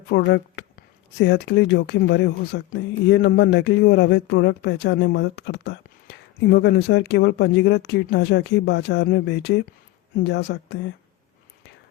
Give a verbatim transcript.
Product सेहत के लिए जोखिम भरे हो सकते हैं। ये नंबर नकली और अवैध प्रोडक्ट पहचानने में मदद करता है। नियमों के अनुसार केवल पंजीकृत कीटनाशक ही बाजार में बेचे जा सकते हैं।